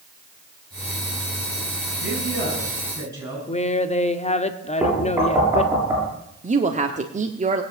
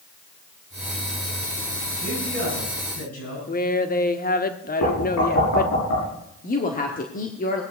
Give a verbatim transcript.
Where they have it, I don't know yet, but... You will have to eat your...